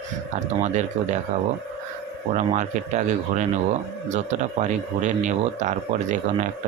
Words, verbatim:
আর তোমাদেরকেও দেখাবো। পুরো মার্কেটটা আগে ঘুরে নেব, যতটা পারি ঘুরে নেব, তারপর যে কোনো একটা